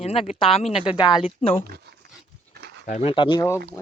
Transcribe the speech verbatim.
Yan, nag Tami nagagalit, no? Tami, Tami, oh.